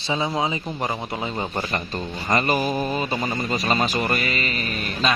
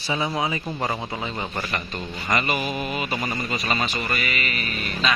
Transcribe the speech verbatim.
Assalamualaikum warahmatullahi wabarakatuh. Halo teman-temanku, selamat sore. Nah